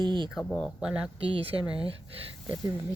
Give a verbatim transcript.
เขาบอกว่าลัคกี้ใช่ไหมแต่พี่บุ๋มไม่